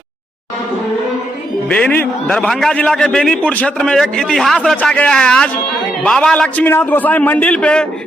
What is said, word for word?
बेनी दरभंगा जिला के बेनीपुर क्षेत्र में एक इतिहास रचा गया है। आज बाबा लक्ष्मीनाथ गोसाई मंदिर पे